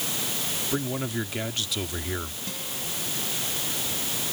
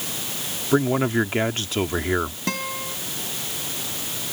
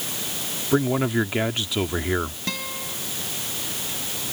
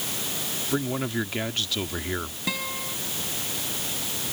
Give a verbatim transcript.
Bring one of your gadgets over here.